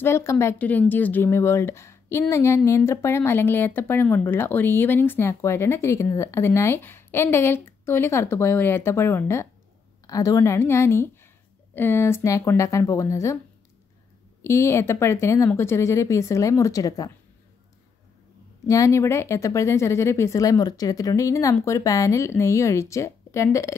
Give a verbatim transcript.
Welcome back to രഞ്ജീസ് dreamy world. ഇന്ന് ഞാൻ നേന്ത്രപ്പഴം അല്ലെങ്കിൽ ഏത്തപ്പഴം കൊണ്ടുള്ള ഒരു ഈവനിങ് സ്നാക്കുമായിട്ടാണ് എത്തിയിരിക്കുന്നത്. അതിനായി എൻ്റെ കയ്യിൽ തൊലി കറുത്തുപോയ ഒരു ഏത്തപ്പഴമുണ്ട്. അതുകൊണ്ടാണ് ഞാൻ ഈ സ്നാക്ക് ഉണ്ടാക്കാൻ പോകുന്നത്. ഈ ഏത്തപ്പഴത്തിനെ നമുക്ക് ചെറിയ ചെറിയ പീസുകളായി മുറിച്ചെടുക്കാം. ഞാനിവിടെ ഏത്തപ്പഴത്തിന് ചെറിയ ചെറിയ പീസുകളായി മുറിച്ചെടുത്തിട്ടുണ്ട്. ഇനി നമുക്കൊരു പാനിൽ നെയ്യ് ഒഴിച്ച് രണ്ട്